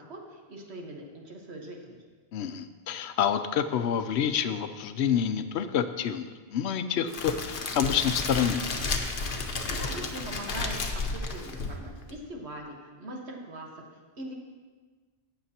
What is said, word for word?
подход и что именно интересует жителей. Мгм. А вот как вовлечь в обсуждение не только активных, но и тех, кто обычно в стороне? Обычно помогает открытый формат фестивалей, мастер-классов или